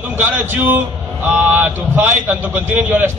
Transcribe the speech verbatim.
Un cara juu uh, to fight and to continue your